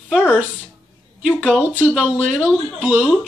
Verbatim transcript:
First, you go to the little blue